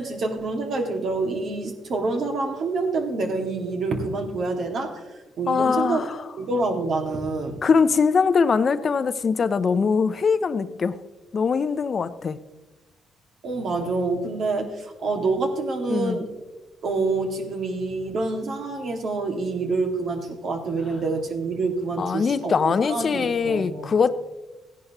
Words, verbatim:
진짜 그런 생각이 들더라고. 이 저런 사람 한 명 때문에 내가 이 일을 그만둬야 되나? 뭐 이런 생각이 아, 들더라고 나는. 그런 진상들 만날 때마다 진짜 나 너무 회의감 느껴. 너무 힘든 것 같아. 어, 맞아. 근데 어, 너 응, 같으면은 어, 지금 이런 상황에서 이 일을 그만둘 것 같아. 왜냐면 내가 지금 일을 그만둘 아니, 수가 없는 아니지. 상황이니까. 그것